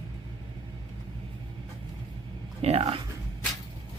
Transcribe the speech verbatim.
Yeah.